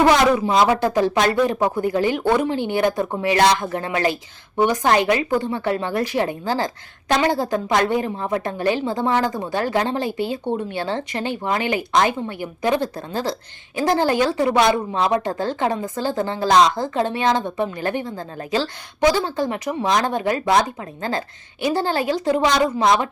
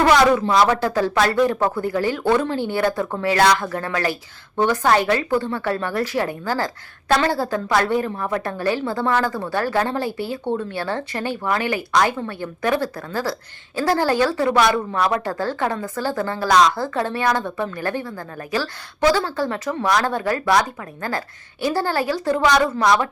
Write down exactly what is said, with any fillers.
திருவாரூர் மாவட்டத்தில் பல்வேறு பகுதிகளில் ஒரு மணி நேரத்திற்கும் மேலாக கனமழை. விவசாயிகள் பொதுமக்கள் மகிழ்ச்சி அடைந்தனர். தமிழகத்தின் பல்வேறு மாவட்டங்களில் மிதமானது முதல் கனமழை பெய்யக்கூடும் என சென்னை வானிலை ஆய்வு மையம் தெரிவித்திருந்தது. இந்த நிலையில் திருவாரூர் மாவட்டத்தில் கடந்த சில தினங்களாக கடுமையான வெப்பம் நிலவி வந்த நிலையில் பொதுமக்கள் மற்றும் மாணவர்கள் பாதிப்படைந்தனர். இந்த நிலையில் திருவாரூர் மாவட்ட